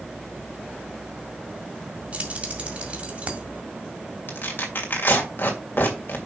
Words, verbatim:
(no speech)